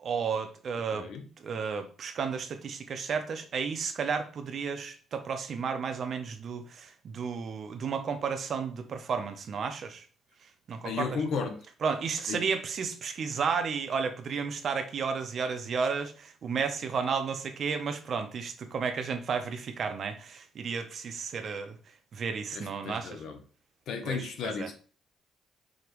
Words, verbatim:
ou ah, Ok. ah, buscando as estatísticas certas, aí se calhar poderias te aproximar mais ou menos do, do, de uma comparação de performance, não achas? Não Aí eu concordas? concordo. Pronto, isto Sim. seria preciso pesquisar e olha, poderíamos estar aqui horas e horas e horas, o Messi, o Ronaldo, não sei o quê, mas pronto, isto como é que a gente vai verificar, não é? Iria preciso ser, ah, ver isso, Tens, não, não tens achas? razão. Tem, tem que Pois, estudar pois isso. é.